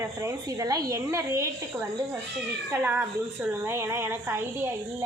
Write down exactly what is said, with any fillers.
Friends இதெல்லாம் என்ன ரேட்டுக்கு வந்து ஃபஸ்ட்டு விற்கலாம் அப்படின்னு சொல்லுங்கள். ஏன்னா எனக்கு ஐடியா இல்லை.